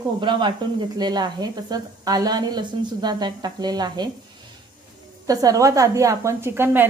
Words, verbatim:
खोबरा वाटून घेतलेला आहे, तसंच आलं आणि लसूण सुद्धा त्यात टाकलेलं आहे. तर सर्वात आधी आपण चिकन मॅरिनेट